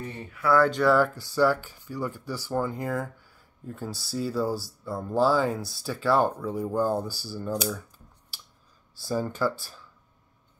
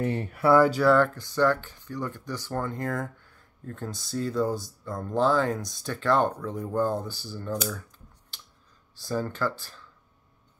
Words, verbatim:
The high jack a sec. If you look at this one here, you can see those um, lines stick out really well. This is another Sencut